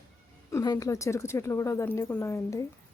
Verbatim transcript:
మా ఇంట్లో చెరుకు చెట్లు కూడా దండిగా ఉన్నాయండి.